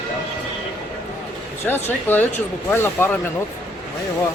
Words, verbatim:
Сейчас человек подает, через буквально пару минут мы его